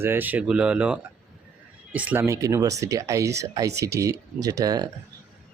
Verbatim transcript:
যে সেগুলো হলো ইসলামিক ইউনিভার্সিটি আই আইসিটি যেটা